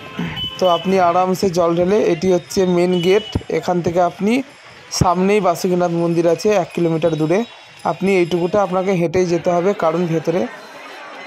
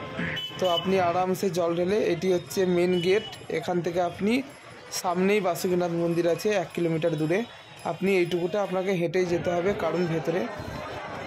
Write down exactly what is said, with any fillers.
তো আপনি আরামসে জল ঢেলে, এটি হচ্ছে মেন গেট। এখান থেকে আপনি সামনেই বাসুকীনাথ মন্দির আছে এক কিলোমিটার দূরে, আপনি এইটুকুটা আপনাকে হেঁটেই যেতে হবে, কারণ ভেতরে